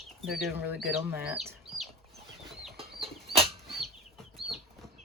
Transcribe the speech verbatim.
They're doing really good on that.